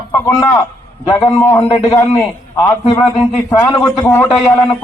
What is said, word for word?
తప్పకుండా జగన్మోహన్ రెడ్డి గారిని ఆశీర్వదించి ఫ్యాన్ గుర్తుకు ఓటేయాలని